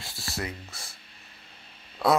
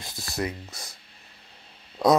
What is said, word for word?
Sings.